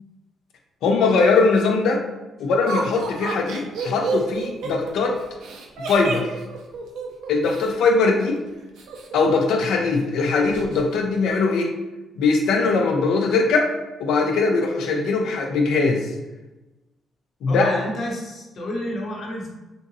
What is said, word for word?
هم غيروا النظام ده وبدل ما يحط فيه حديد حطوا فيه ضغطات فايبر. الضغطات فايبر دي او ضغطات حديد، الحديد والضغطات دي بيعملوا ايه؟ بيستنوا لما البلاطه تركب وبعد كده بيروحوا شادينه بجهاز. ده اه انت عايز تقول لي اللي هو عامل